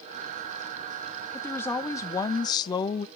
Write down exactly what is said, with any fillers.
But there is always one slow